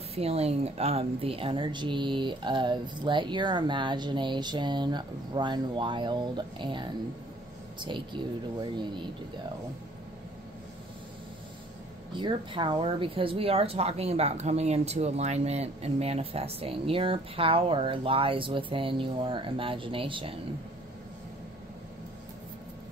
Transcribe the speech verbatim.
feeling um, the energy of let your imagination run wild and take you to where you need to go. Your power, because we are talking about coming into alignment and manifesting, your power lies within your imagination.